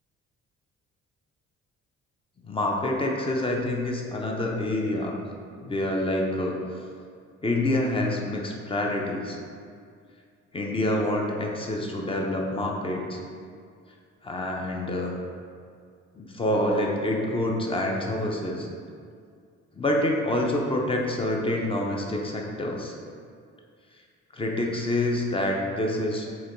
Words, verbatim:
Market access, I think, is another area where, like, uh, India has mixed priorities. India want access to developed markets, and uh, for like its goods and services, but it also protects certain domestic sectors. Critics says that this is